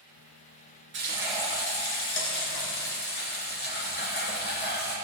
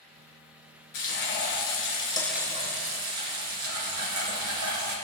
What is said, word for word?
(no speech)